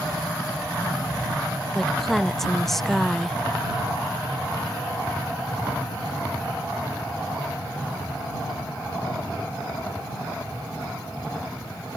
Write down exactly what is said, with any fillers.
like planets in the sky.